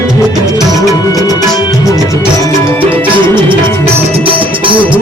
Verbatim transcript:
(no speech)